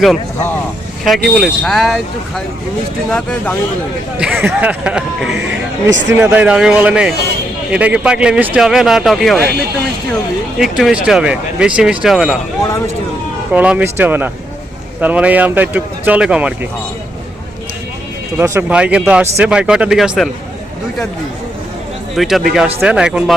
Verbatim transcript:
একদম হ্যাঁ কি বলেছ? হ্যাঁ একটু মিষ্টি না তাই দামি বলে মিষ্টি না তাই দামি বলে নেই। এটা কি পাকলে মিষ্টি হবে না টকি হবে? একটু মিষ্টি হবে, একটু মিষ্টি হবে, বেশি মিষ্টি হবে না, কড়া মিষ্টি হবে, কড়া মিষ্টি হবে না। তার মানে এই আমটা একটু চলে কম আর কি। তো দর্শক ভাই কিন্তু আসছে। ভাই কয়টার দিকে আসছেন? দুইটার দিকে। দুইটার দিকে আসছেন এখন।